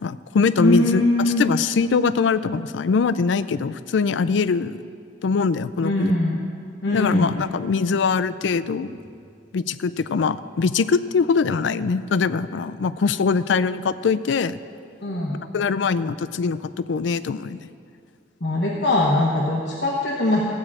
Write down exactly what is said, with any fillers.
ま、米うーと水、あ、例えばん。水道が止まるとかもさ、今までないけど、普通にあり得ると思うんだよ、こうの国。ん。うだから、ま、なんん。か水はある程度備蓄っていうか、まあ、備蓄っていうほどでもないよね。例えばだから、ま、コストコで大量に買っといて、うん。なくなる前にまた次の買っとこうねと思うよね。まあ、あれか、なんかどっちかっていうと、ま